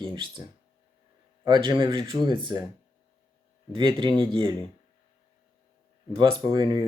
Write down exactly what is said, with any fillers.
скінчиться. Адже ми вже чули це дві-три неділі. Два з половиною